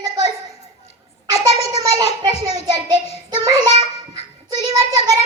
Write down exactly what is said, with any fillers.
आता मी तुम्हाला एक प्रश्न विचारते, तुम्हाला चुलीवरच्या गरम